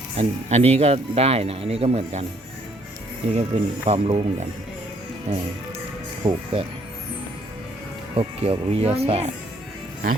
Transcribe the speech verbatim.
อันอันนี้ก็ได้นะอันนี้ก็เหมือนกันนี่ก็เป็นความรู้เหมือนกันถูกก็พวกเกี่ยวกับวิทยาศาสตร์ฮะ